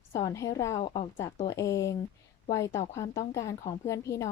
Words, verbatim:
สอนให้เราออกจากตัวเองไวต่อความต้องการของเพื่อนพี่น้อง